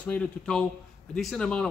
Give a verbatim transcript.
to tow a decent amount of